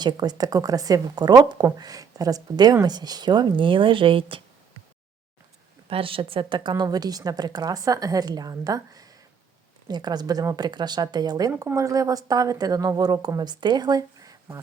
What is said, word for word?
Ось таку красиву коробку. Зараз подивимося, що в ній лежить. Перше, це така новорічна прикраса, гірлянда. Якраз будемо прикрашати ялинку, можливо, ставити. До Нового року ми встигли.